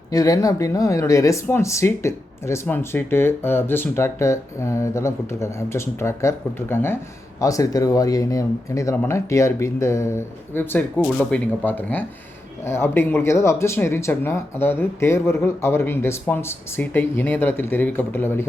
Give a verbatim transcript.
இதில் என்ன அப்படின்னா இதனுடைய response sheet response sheet objection tractor இதெல்லாம் கொடுத்துருக்காங்க. அப்ஜெக்ஷன் ட்ராக்கர் கொடுத்துருக்காங்க. ஆசிரியர் தேர்வு வாரிய இணைய இணையதளமான டிஆர்பி இந்த வெப்சைட்டுக்கு உள்ளே போய் நீங்கள் பார்த்துருங்க. அப்படி உங்களுக்கு ஏதாவது அப்ஜெக்ஷன் இருந்துச்சு அப்படின்னா, அதாவது தேர்வர்கள் அவர்களின் ரெஸ்பான்ஸ் ஷீட்டை இணையதளத்தில் தெரிவிக்கப்பட்டுள்ள வழிகள்